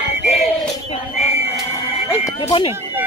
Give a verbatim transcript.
Ay, ¿qué pone?